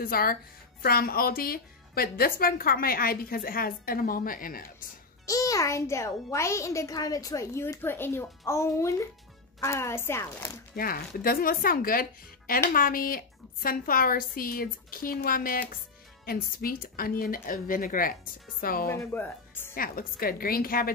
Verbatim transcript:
are from Aldi, but this one caught my eye because it has edamame in it. And uh, write in the comments what you would put in your own uh, salad. Yeah, but doesn't this sound good? Edamame, sunflower seeds, quinoa mix, and sweet onion vinaigrette. So vinaigrette. Yeah, it looks good. Green cabbage.